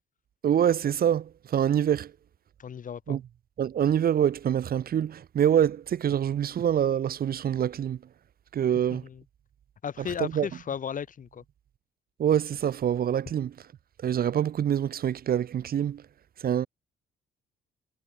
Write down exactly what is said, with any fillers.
Ouais, c'est ça. Enfin, en hiver. En hiver, ouais, En, pardon. en hiver, ouais, tu peux mettre un pull. Mais ouais, tu sais que genre, j'oublie souvent la, la solution de la clim. Parce que Mhm. Après, après, t'as après, faut avoir la clim, quoi. ouais, c'est ça, faut avoir la clim. T'as vu, genre, y a pas beaucoup de maisons qui sont équipées avec une clim. C'est un,